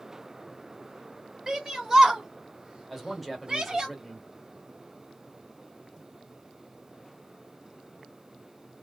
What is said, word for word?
Leave me alone! As one Japanese has written,